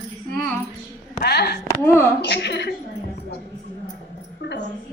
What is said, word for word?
Hmm. Ah? Hmm.